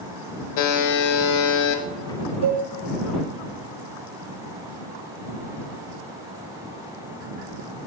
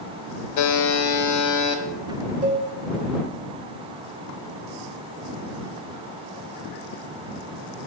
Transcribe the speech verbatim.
(no speech)